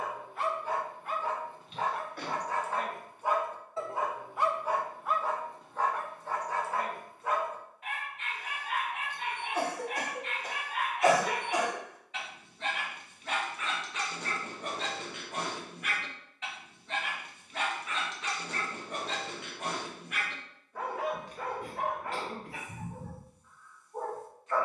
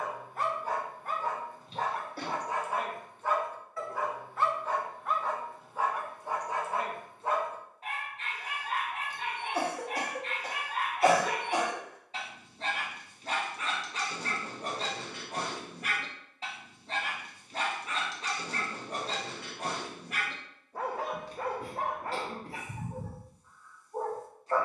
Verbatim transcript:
(no speech)